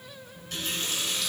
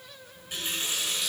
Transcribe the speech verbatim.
(no speech)